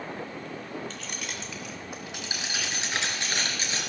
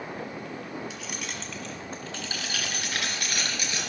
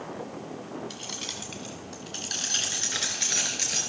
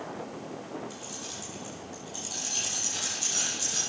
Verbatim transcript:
(no speech)